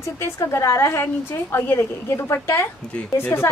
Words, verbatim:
सकते इसका गरारा है नीचे, और ये देखिए ये दुपट्टा है जी, इसके साथ